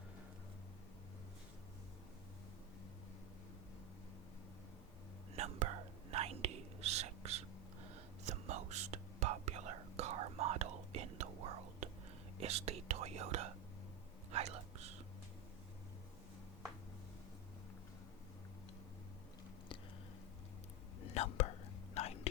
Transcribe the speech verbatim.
Number ninety-six. The most popular car model in the world is the Toyota Hilux. Number